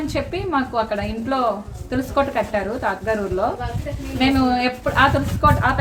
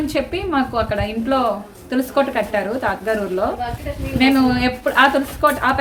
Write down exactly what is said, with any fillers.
అని చెప్పి మాకు అక్కడ ఇంట్లో తులసికోట కట్టారు తాతగారు ఊర్లో. మేము ఎప్పుడు ఆ తులసికోట ఆ